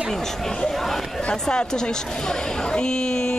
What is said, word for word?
vinhos. Está certo, gente? E